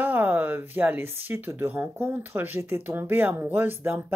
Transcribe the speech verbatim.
Via les sites de rencontres, j'étais tombée amoureuse d'un